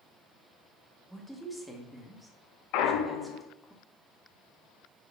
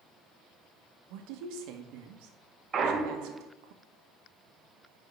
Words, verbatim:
What did you say, Bibbs? She asked